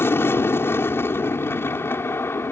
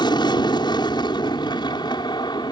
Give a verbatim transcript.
(no speech)